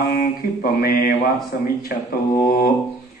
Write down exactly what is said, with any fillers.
อังคิปเมวะสมิจฉโต